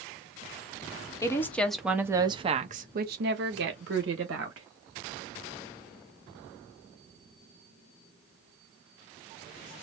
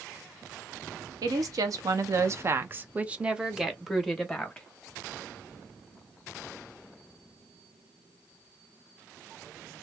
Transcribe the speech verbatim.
It is just one of those facts which never get brooded about.